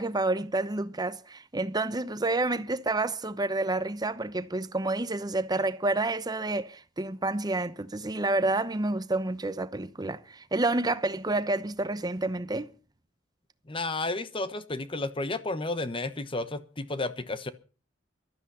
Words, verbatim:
favorito es Lucas. Entonces, pues obviamente estaba súper de la risa porque pues como dices, o sea, te recuerda eso de tu infancia. Entonces, sí, la verdad a mí me gustó mucho esa película. ¿Es la única película que has visto recientemente? No, he visto otras películas, pero ya por medio de Netflix o otro tipo de aplicación.